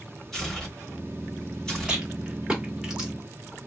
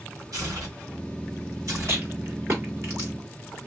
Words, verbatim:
(no speech)